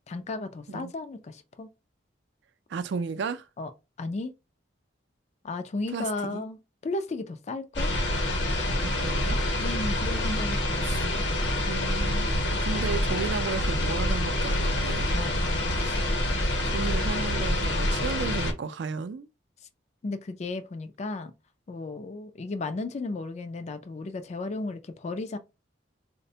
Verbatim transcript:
단가가 더 싸지 음. 않을까 싶어. 아, 종이가? 어, 아니? 아, 플라스틱이? 종이가 플라스틱이 더 쌀걸? 음, 그런 생각이 들었어. 근데 종이라고 해서 무한한 것도 아닌데, 종이를 사용한다고 치워내야 될거 과연? 근데 그게 보니까, 뭐, 이게 맞는지는 모르겠는데, 나도 우리가 재활용을 이렇게 버리자